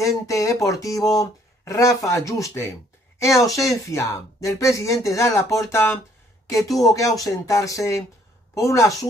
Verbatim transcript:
Ente deportivo Rafa Juste, en ausencia del presidente de Laporta, que tuvo que ausentarse por un asunto